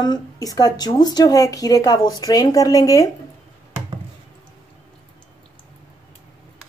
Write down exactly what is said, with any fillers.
हम इसका जूस जो है खीरे का वो स्ट्रेन कर लेंगे।